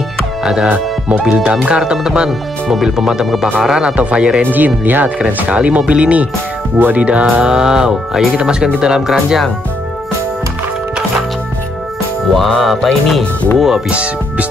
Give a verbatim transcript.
Ada mobil damkar teman-teman, mobil pemadam kebakaran atau fire engine. Lihat, keren sekali mobil ini. Wadidaw, ayo kita masukkan ke dalam keranjang. Wah, apa ini? Oh, habis, habis